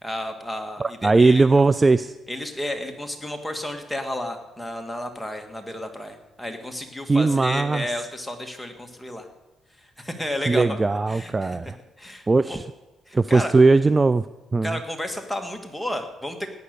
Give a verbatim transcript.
A, a- e Aí ele levou ele, vocês. ele, é, ele conseguiu uma porção de terra lá na, na, na praia, na beira da praia. Aí ele conseguiu Que fazer, é, o massa. pessoal deixou ele construir lá. É Que legal. legal, cara. Poxa, se eu fosse tu, Cara, eu ia de novo. cara, a Hum. conversa tá muito boa. Vamos ter que